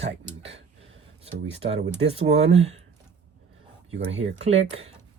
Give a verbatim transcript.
tightened. So we started with this one. You're gonna hear click,